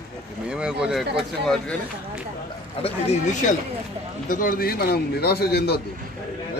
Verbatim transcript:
మేమే కొంచెం ఎక్కువ వచ్చినాం కాబట్టి కానీ అంటే ఇది ఇనిషియల్ ఇంతతోటి మనం నిరాశ చెందొద్దు.